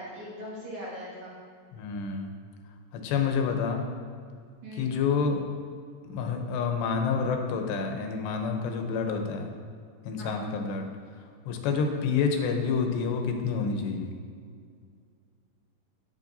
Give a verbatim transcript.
एकदम से याद आया था। हुँ। अच्छा मुझे बता कि हम्म। जो मह अ, मानव रक्त होता है यानी मानव का जो ब्लड होता है, इंसान हाँ। का ब्लड, उसका जो पीएच वैल्यू होती है वो कितनी होनी चाहिए?